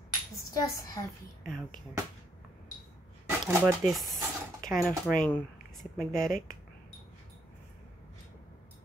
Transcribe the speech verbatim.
It's just heavy. Okay. How about this kind of ring? Is it magnetic?